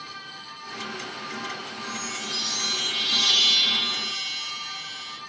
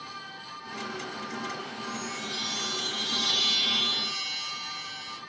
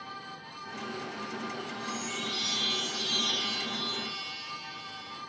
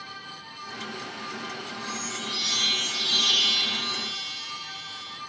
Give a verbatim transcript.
(no speech)